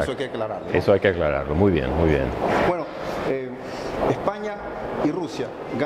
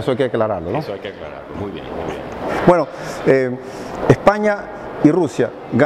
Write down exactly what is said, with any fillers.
Eso hay que aclararlo, ¿no? Eso hay que aclararlo, muy bien, muy bien. Bueno, eh, España y Rusia